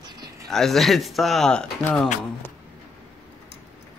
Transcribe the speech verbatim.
I said stop. No.